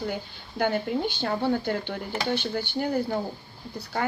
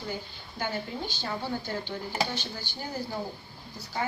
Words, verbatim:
дане приміщення або на територію. Для того, щоб зачинили, знову натискаємо.